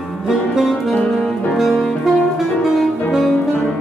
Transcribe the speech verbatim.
(no speech)